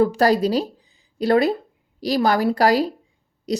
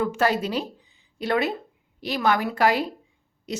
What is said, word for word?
ರುಬ್ತಾ ಇದ್ದೀನಿ. ಇಲ್ಲಿ ನೋಡಿ, ಈ ಮಾವಿನಕಾಯಿ